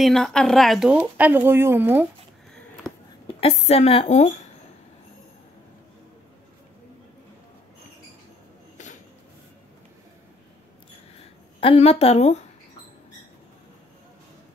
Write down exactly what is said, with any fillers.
الرعد، الغيوم، السماء، المطر،